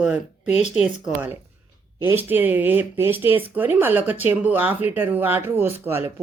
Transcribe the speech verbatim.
Paste వేసుకోవాలి. Paste paste వేసుకొని మళ్ళీ ఒక చెంబు హాఫ్ లీటర్ వాటర్ పోసుకోవాలి.